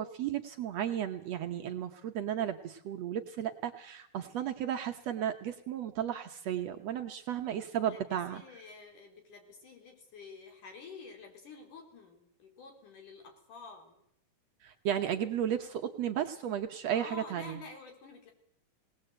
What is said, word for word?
في لبس معين يعني المفروض ان انا البسه له ولبس لا؟ اصلا انا كده حاسه ان جسمه مطلع حساسيه وانا مش فاهمه ايه السبب بتاعها. بتلبسيه بتلبسيه لبس حرير، لبسيه القطن، القطن للأطفال. يعني اجيب له لبس قطني بس وما اجيبش اي حاجه اه لا تانية؟ لا، اوعي تكوني